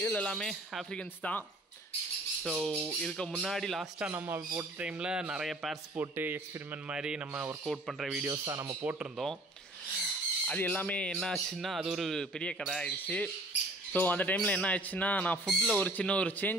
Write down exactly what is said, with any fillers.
இதில் எல்லாமே ஆஃப்ரிக்கன்ஸ் தான். ஸோ இதுக்கு முன்னாடி லாஸ்ட்டாக நம்ம போட்ட டைமில் நிறைய பேர்ஸ் போட்டு எக்ஸ்பெரிமெண்ட் மாதிரி நம்ம ஒர்க் அவுட் பண்ணுற வீடியோஸ் தான் நம்ம போட்டிருந்தோம். அது எல்லாமே என்ன ஆச்சுன்னா அது ஒரு பெரிய கதை ஆயிடுச்சு. ஸோ அந்த டைமில் என்ன ஆயிடுச்சுன்னா நான் ஃபுட்டில் ஒரு சின்ன ஒரு சேஞ்ச்